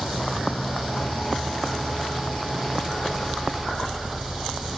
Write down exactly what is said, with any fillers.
(no speech)